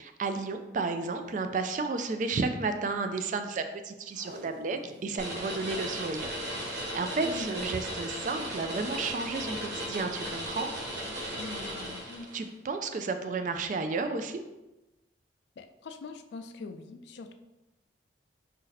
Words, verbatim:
À Lyon, par exemple, un patient recevait chaque matin un dessin de sa petite fille sur tablette et ça lui redonnait le sourire. Et en fait, ce geste simple a vraiment changé son quotidien, tu comprends? Tu penses que ça pourrait marcher ailleurs aussi? Beh, franchement, je pense que oui, surtout